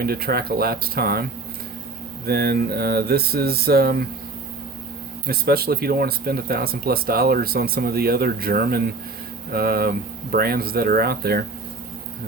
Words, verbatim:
to track elapsed time, then uh, this is, um, especially if you don't want to spend a thousand plus dollars on some of the other German um, brands that are out there,